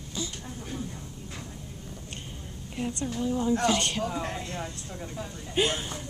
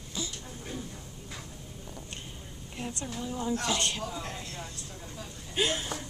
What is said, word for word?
Okay, that's a really long video. Oh, okay. Yeah, I still gotta go.